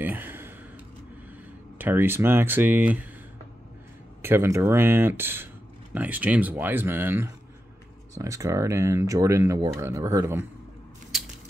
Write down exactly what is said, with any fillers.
Tyrese Maxey, Kevin Durant, nice, James Wiseman, it's a nice card, and Jordan Nwora, never heard of him.